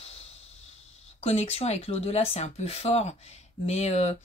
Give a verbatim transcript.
connexion avec l'au-delà, c'est un peu fort, mais euh,